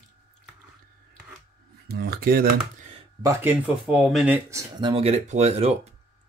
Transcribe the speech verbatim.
Okay then, back in for four minutes and then we'll get it plated up.